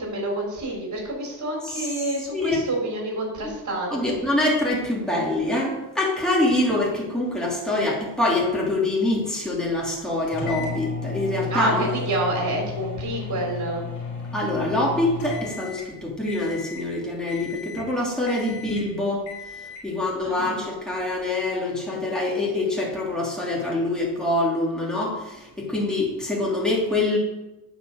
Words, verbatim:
Me lo consigli? Perché ho visto anche su Sì, questo opinioni contrastanti. oddio, non è tra i più belli, eh? È carino perché comunque la storia, e poi è proprio l'inizio della storia, l'Hobbit. In Ah, ok, realtà, quindi è, è tipo un prequel. allora, l'Hobbit è stato scritto prima del Signore degli Anelli, perché è proprio la storia di Bilbo, di quando va a cercare l'anello, eccetera, e, e c'è proprio la storia tra lui e Gollum, no? E quindi, secondo me, quel